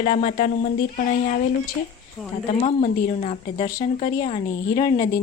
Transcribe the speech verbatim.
શીતળા માતાનું મંદિર પણ અહીં આવેલું છે. આ તમામ મંદિરોના આપણે દર્શન કર્યા અને હિરણ નદી